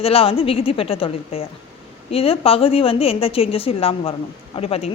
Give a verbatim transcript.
இதெல்லாம் வந்து விகுதி பெற்ற தொழில் பெயர். இது பகுதி வந்து எந்த சேஞ்சஸும் இல்லாமல் வரணும். அப்படி பார்த்திங்கன்னா